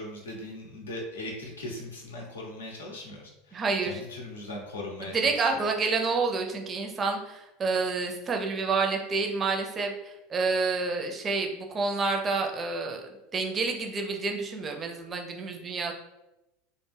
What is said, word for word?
dediğinde elektrik kesintisinden korunmaya çalışmıyoruz. Hayır. Kendi türümüzden korunmaya Direkt akla çalışıyoruz. gelen o oluyor çünkü insan, eee, stabil bir varlık değil. Maalesef, eee, şey, bu konularda, eee, dengeli gidebileceğini düşünmüyorum. En azından günümüz dünya